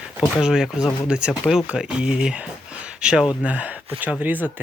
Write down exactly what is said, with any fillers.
покажу, як заводиться пилка. І ще одне, почав різати.